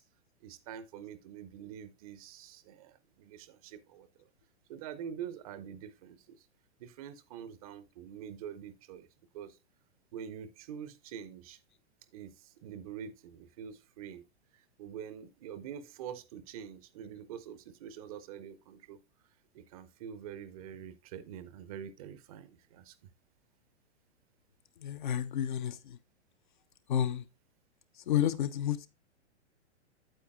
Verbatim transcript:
it's time for me to maybe leave this um relationship or whatever. So that I think those are the differences. Difference comes down to majorly choice, because when you choose change, it's liberating, it feels freeing. But when you're being forced to change, maybe because of situations outside your control, it can feel very, very threatening and very terrifying, if you ask me. Yeah, I agree honestly. Um, so we're just going to move.